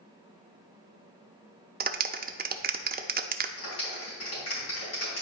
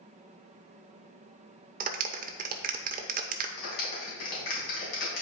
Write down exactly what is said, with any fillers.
(no speech)